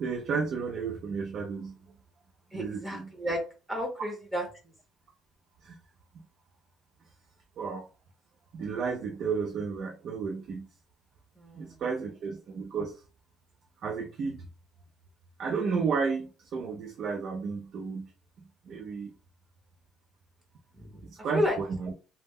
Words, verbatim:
Yeah, he's trying to run away from your shadows, basically. Exactly. Like how crazy that is. Wow. The lies they tell us when we were, when we were kids. It's Mm. quite interesting because as a kid, I don't know why some of these lies are being told. Maybe it's I feel quite like funny.